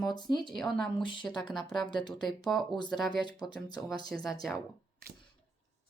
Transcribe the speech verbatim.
wzmocnić i ona musi się tak naprawdę tutaj pouzdrawiać po tym, co u Was się zadziało.